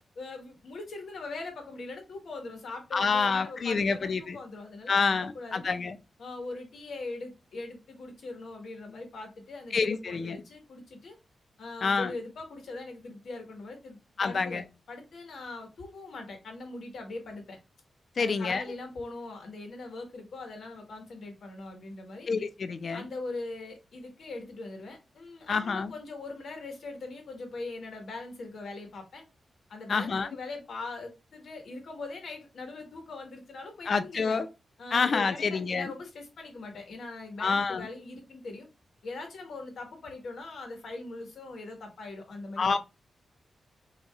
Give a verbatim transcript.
அ முழிச்சிருந்து நம்ம வேலை பார்க்க முடியலன்னா தூக்கம் வந்துரும். சாப்பிட்ட ஆ உடனே நம்ம புரியுதுங்க, படுத்தோம்னா புரியுது. தூக்கம் வந்துரும். அதனால ஆ தூங்கக்கூடாது. அதாங்க. அ ஒரு டீய எடுத் எடுத்து குடிச்சிரணும் அப்படின்ற மாரி பார்த்துட்டு, அந்த சரி, டீய போட்டு சரிங்க. வச்சு குடிச்சிட்டு, ஆ வெது ஆ. வெதுப்பா குடிச்சா தான் எனக்கு திருப்தியா இருக்குன்ற மாரி திருப் அதாங்க. படுத்துருவேன். படுத்து நான் தூங்கவும் மாட்டேன். கண்ண மூடிட்டு அப்படியே படுப்பேன். அ சரிங்க. தலைவலிலாம் போணும். அந்த என்னென்ன வொர்க் இருக்கோ அதெல்லாம் நம்ம கான்சன்ட்ரேட் பண்ணணும் அப்படின்ற மாரி, சரி, சரிங்க. அந்த ஒரு இதுக்கு எடுத்துட்டு வந்துருவேன். ம் ஆஹா. அப்புறமா கொஞ்சம் ஒரு மணி நேரம் ரெஸ்ட் எடுத்தோனயும் கொஞ்சம் போய் என்னோட பேலன்ஸ் இருக்க வேலைய பார்ப்பேன். அந்த பேலன்ஸ் ஆஹா. இருக்க வேலைய பார்த்துட்டு இருக்கும்போதே நைட் நடுவுல தூக்கம் வந்துருச்சுனாலும் போய் அச்சோ! தூங்கிருவேன். ஆ ஆஹா, எனக்கு வேலைய சரிங்க. நான் ரொம்ப ஸ்ட்ரெஸ் பண்ணிக்க மாட்டேன். ஏன்னா பேலன்ஸ் ஆ. வேலையும் இருக்குன்னு தெரியும். ஏதாச்சும் நம்ம ஒண்ணு தப்பு பண்ணிட்டோம்னா, அந்த ஃபைல் முழுசும் ஏதோ தப்பாயிடும் அந்த மாரி. ஆ.